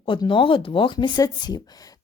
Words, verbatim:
одного-двох місяців.